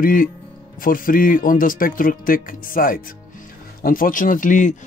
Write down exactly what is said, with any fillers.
free for free on the SpectruTech site. Unfortunately,